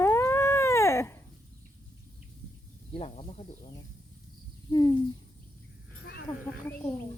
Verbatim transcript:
ทีหลังก็ไม่ค่อยดุแล้วนะอืมเขาก็กลัว